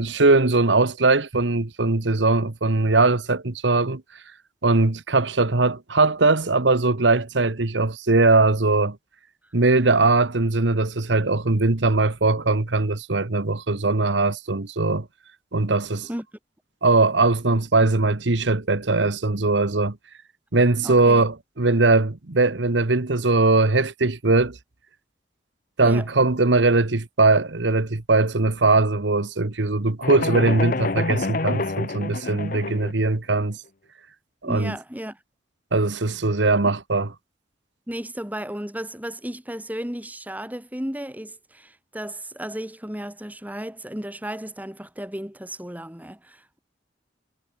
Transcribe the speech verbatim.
schön, so einen Ausgleich von, von Saison, von Jahreszeiten zu haben. Und Kapstadt hat, hat das, aber so gleichzeitig auf sehr so milde Art im Sinne, dass es halt auch im Winter mal vorkommen kann, dass du halt eine Woche Sonne hast und so. Und dass es Mhm. au- ausnahmsweise mal T-Shirt-Wetter ist und so. Also wenn es Okay. so, wenn der, We- wenn der Winter so heftig wird, dann Ja. kommt immer relativ bald, relativ bald so eine Phase, wo es irgendwie so du kurz über den Winter vergessen kannst und so ein bisschen regenerieren kannst. Und Ja, ja. also es ist so sehr machbar. Nicht so bei uns. Was, was ich persönlich schade finde, ist, dass, also ich komme ja aus der Schweiz, in der Schweiz ist einfach der Winter so lange.